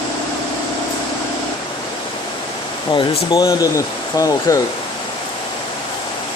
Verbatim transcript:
Alright, here's the blend and the final coat.